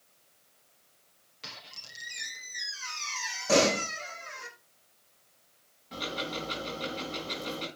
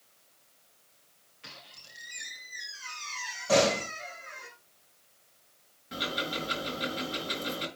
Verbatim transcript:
(no speech)